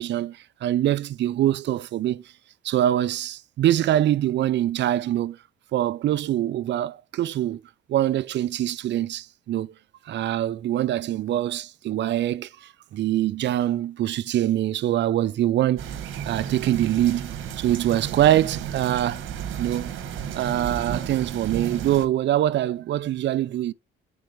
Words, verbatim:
information and left the whole stuff for me. So I was basically the one in charge, you know, for close to over close to one hundred twenty students, you know, uh, the one that involves the W A E C, the JAMB, POSUTME. So I was the one uh, taking the lead. So it was quite, uh, you know, uh, things for me. Though what I what what we usually do is